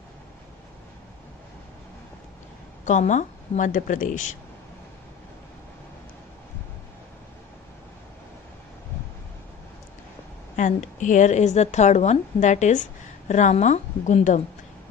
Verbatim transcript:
Comma Madhya Pradesh. And here is the third one, that is Ramagundam.